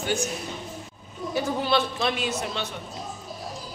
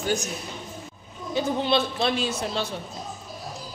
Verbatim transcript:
Listen. Let's put mommy in some muscle.